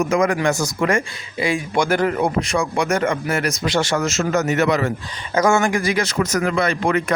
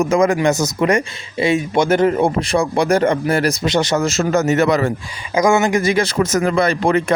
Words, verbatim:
করতে পারেন, মেসেজ করে এই পদের অফিসক পদের আপনি স্পেশাল সাজেশনটা নিতে পারবেন। এখন অনেকে জিজ্ঞেস করছেন যে ভাই পরীক্ষা